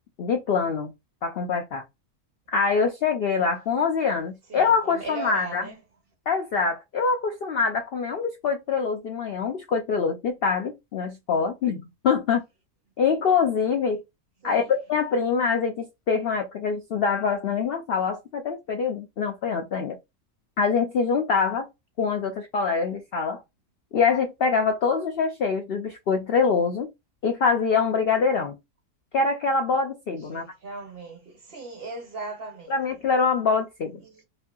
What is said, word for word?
de plano para completar. Aí eu cheguei lá com onze anos. Sim, eu acostumada, né? Exato, eu acostumada a comer um biscoito treloso de manhã, um biscoito treloso de tarde na escola. Inclusive, aí eu e minha prima, a gente teve uma época que a gente estudava na mesma sala, acho que foi até esse período, não, foi antes ainda. A gente se juntava com as outras colegas de sala e a gente pegava todos os recheios do biscoito treloso e fazia um brigadeirão, que era aquela bola de sebo, né? Realmente. Sim, Pra mim exatamente. aquilo era uma bola de sebo.